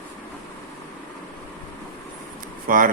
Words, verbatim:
for